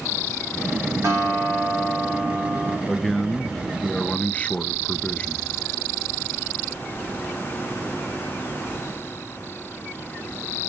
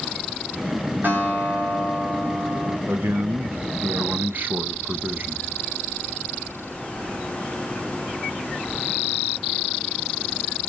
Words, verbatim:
Again, we are running short of provisions.